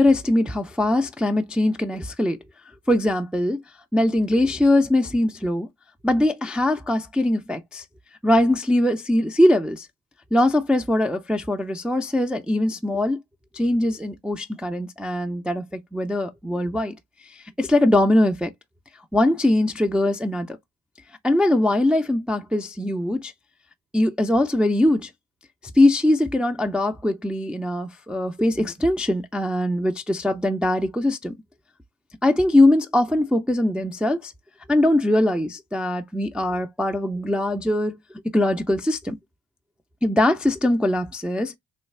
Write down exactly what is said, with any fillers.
underestimate how fast climate change can escalate. For example, melting glaciers may seem slow, but they have cascading effects. Rising sea, sea, sea levels, loss of freshwater, freshwater resources, and even small changes in ocean currents and that affect weather worldwide. It's like a domino effect. One change triggers another. And while the wildlife impact is huge, you is also very huge. Species that cannot adopt quickly enough uh, face extinction and which disrupt the entire ecosystem. I think humans often focus on themselves and don't realize that we are part of a larger ecological system. If that system collapses,